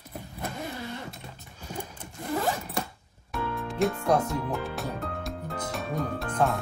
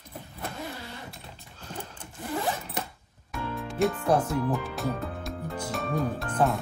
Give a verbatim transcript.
月火水木金いちにさん